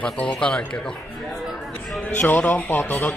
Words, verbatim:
届かないけど小籠包届